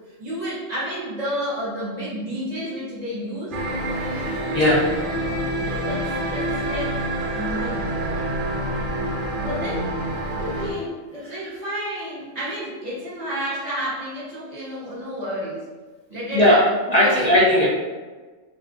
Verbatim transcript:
You will, I mean, the uh, the big D Js which they use, Yeah. it's it's like mind blowing. But then, okay, it's like fine. I mean, it's in Maharashtra happening. It's okay. No, no worries. Let it Yeah. happen. I But think I think